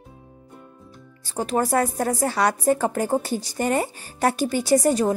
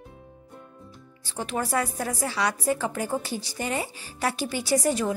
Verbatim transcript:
उसको थोड़ा सा इस तरह से हाथ से कपड़े को खींचते रहे ताकि पीछे से जोर